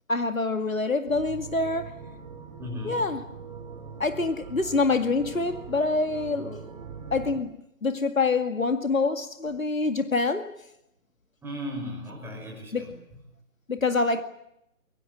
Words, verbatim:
I have a relative that lives there. Mm-hmm. Yeah, I think this is not my dream trip, but I I think the trip I want the most would be Japan. Hmm. Okay. Interesting. Be- because I like